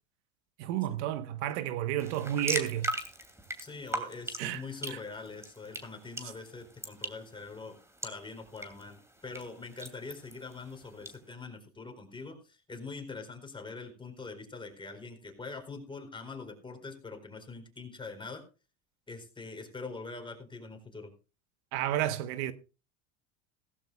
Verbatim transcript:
Es un montón. Aparte que volvieron todos muy ebrios. Sí, es, es muy surreal eso. El fanatismo a veces te controla el cerebro para bien o para mal. Pero me encantaría seguir hablando sobre ese tema en el futuro contigo. Es muy interesante saber el punto de vista de que alguien que juega fútbol, ama los deportes, pero que no es un hincha de nada. Este, espero volver a hablar contigo en un futuro. Abrazo, querido.